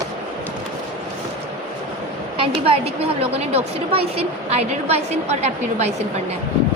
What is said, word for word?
Antibiotic में हम लोगों ने डॉक्सीरोबाइसिन, आइडरोबाइसिन और एप्टीरोबाइसिन पढ़ना है।